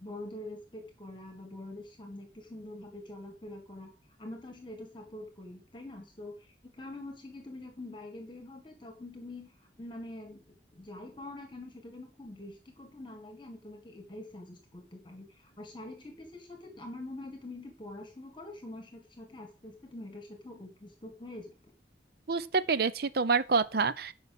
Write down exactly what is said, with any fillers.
বড়দের রেসপেক্ট করা বা বড়দের সামনে একটু সুন্দরভাবে চলাফেরা করা, আমরা তো আসলে এটা সাপোর্ট করি, তাই না? সো এই কারণে হচ্ছে কি তুমি যখন বাইরে বের হবে তখন তুমি মানে যাই পড়ো না কেন সেটা যেন খুব দৃষ্টিকটু না লাগে, আমি তোমাকে এটাই সাজেস্ট করতে পারি। আর শাড়ি থ্রি পিসের সাথে আমার মনে হয় যে তুমি যদি পড়া শুরু করো সময়ের সাথে সাথে আস্তে আস্তে তুমি এটার সাথে অভ্যস্ত হয়ে যাবে। বুঝতে পেরেছি তোমার কথা।